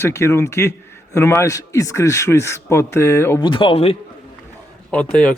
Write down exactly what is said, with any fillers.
Trzy kierunki. Normalnie iskry szły spod e, obudowy. O tej, jak